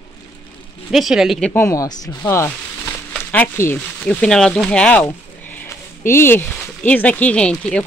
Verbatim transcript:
Deixa ele ali que depois eu mostro, ó. Aqui, eu fui na loja de um real. E isso daqui, gente, eu